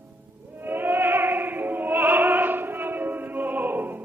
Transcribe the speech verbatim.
(no speech)